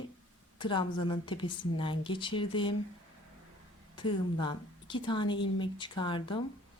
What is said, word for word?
trabzanın tepesinden geçirdim. Tığımdan iki tane ilmek çıkardım